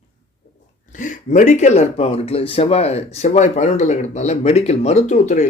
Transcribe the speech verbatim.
medical அற்பாவனுக்கு செவ்வாய் செவ்வாய் பதினொன்றில் கிடந்தால மெடிக்கல் மருத்துவத்துறை